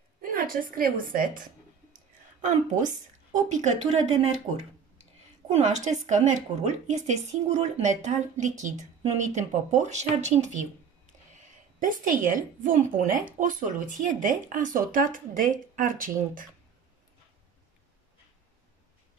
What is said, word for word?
În acest creuset am pus o picătură de mercur. Cunoașteți că mercurul este singurul metal lichid, numit în popor și argint viu. Peste el vom pune o soluție de azotat de argint.